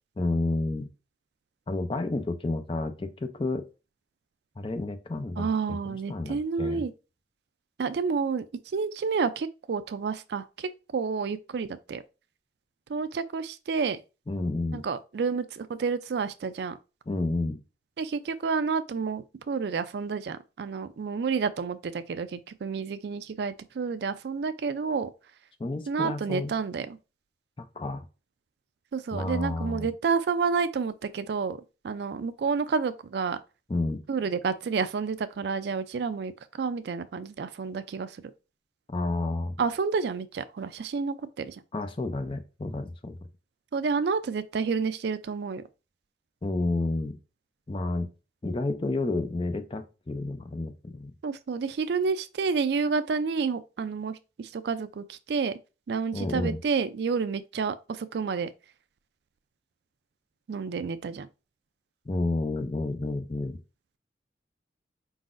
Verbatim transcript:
うん。あの、バリの時もさ、結局、あれ、寝たんだっけ？どああ、寝うしたんだってけ？ない。あ、でも、一日目は結構飛ばす、あ、結構ゆっくりだったよ。到着して、うんうん。なんか、ルームツ、ホテルツアーしたじゃん。うんうん。で、結局あの後もプールで遊んだじゃん。あの、もう無理だと思ってたけど、結局水着に着替えてプールで遊んだけど、初日かその後寝ら遊んたんだよ。だか。そうそう。で、なんかもうまあ、絶対遊ばないと思ったけど、あの、向こうの家族がうん。プールでがっつり遊んでたから、じゃあうちらも行くか、みたいな感じで遊んだ気がする。ああ、遊んだじゃん、めっちゃ。ほら、写真残ってるじゃん。あ、そうだね。そうだね、そうだね。そうで、あの後絶対昼寝してると思うよ。うん。まあ、意外と夜寝れたっていうのがあるのかな。そうそう。で、昼寝して、で、夕方に、ほあの、もうひ一家族来て、ラウンジ食うんうん。べて、で夜めっちゃ遅くまで飲んで寝たじゃん。うんうんうんうん。